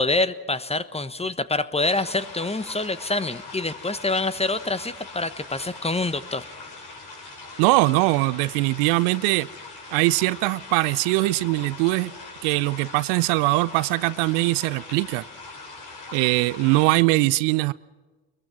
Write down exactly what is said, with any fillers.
poder pasar consulta, para poder hacerte un solo examen y después te van a hacer otra cita para que pases con un doctor. No, no, definitivamente hay ciertos parecidos y similitudes que lo que pasa en Salvador pasa acá también y se replica. Eh, no hay medicinas